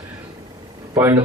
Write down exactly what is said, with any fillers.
Point